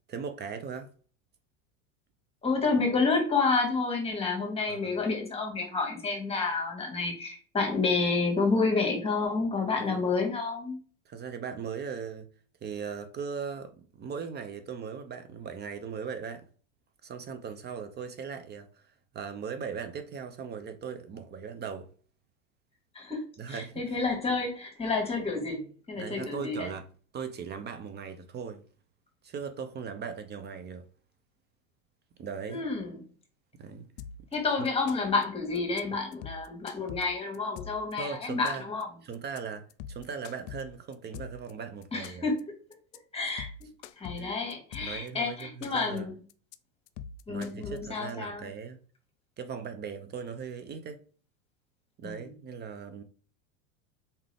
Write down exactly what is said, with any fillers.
Thế một cái thôi á? Ừ, tôi mới có lướt qua thôi nên là hôm nay mới gọi điện cho ông để hỏi xem nào dạo này bạn bè có vui vẻ không, có bạn nào mới không. Thật ra thì bạn mới ờ, thì ờ, cứ mỗi ngày thì tôi mới một bạn, bảy ngày tôi mới bảy bạn. Xong sang tuần sau là tôi sẽ lại ờ, mới bảy bạn tiếp theo, xong rồi lại tôi lại bỏ bảy bạn đầu. Đấy. Thế thế là chơi thế là chơi kiểu gì thế là Đấy chơi là kiểu tôi gì kiểu đấy? là tôi chỉ làm bạn một ngày được thôi. Chứ tôi không làm bạn được nhiều ngày được. Đấy. Hmm. Đấy. Thế tôi với ông là bạn kiểu gì đây? Bạn à, bạn một ngày thôi đúng không? Sao hôm nay Thôi là hết chúng bạn ta đúng không? chúng ta là chúng ta là bạn thân, không tính vào cái vòng bạn một ngày được. Hay đấy. Nói thế thôi Ê, chứ thật nhưng ra mà là ừ, nói thế chứ ừ, thật sao ra là sao? cái cái vòng bạn bè của tôi nó hơi ít đấy. Ừ. Đấy nên là